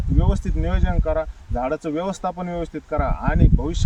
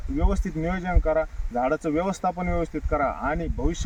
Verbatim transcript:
व्यवस्थित नियोजन करा, झाडाचं व्यवस्थापन व्यवस्थित करा आणि भविष्य